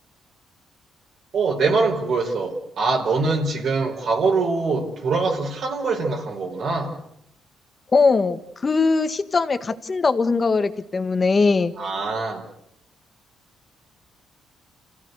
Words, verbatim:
어, 내 말은 그거였어. 아, 너는 지금 과거로 돌아가서 사는 걸 생각한 거구나. 어, 그 시점에 갇힌다고 생각을 했기 때문에, 아,